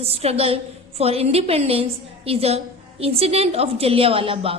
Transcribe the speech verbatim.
struggle for independence is a incident of Jallianwala Bagh.